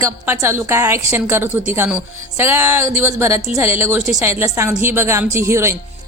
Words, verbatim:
गप्पा चालू, काय ॲक्शन करत होती कानू. सगळ्या दिवसभरातील झालेल्या गोष्टी शाळेतल्या सांगत. ही बघा आमची हिरोईन